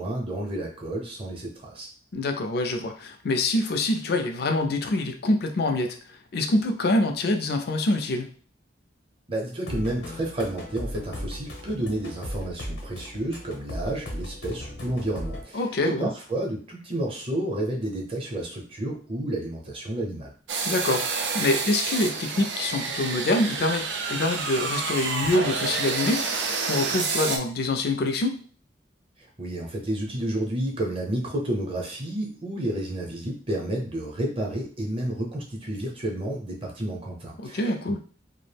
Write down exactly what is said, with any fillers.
d'enlever la colle sans laisser de traces. D'accord, ouais, je vois. Mais si le fossile, tu vois, il est vraiment détruit, il est complètement en miettes, est-ce qu'on peut quand même en tirer des informations utiles? Bah, dis-toi que même très fragmenté, en fait, un fossile peut donner des informations précieuses comme l'âge, l'espèce ou l'environnement. Ok, Et bon, parfois, de tout petits morceaux révèlent des détails sur la structure ou l'alimentation de l'animal. d'accord. Mais est-ce que les techniques qui sont plutôt modernes, ils permettent, ils permettent de restaurer mieux les fossiles abîmés qu'on retrouve, tu vois, dans des anciennes collections? Oui, en fait, les outils d'aujourd'hui, comme la microtomographie ou les résines invisibles, permettent de réparer et même reconstituer virtuellement des parties manquantes, hein. Ok, cool.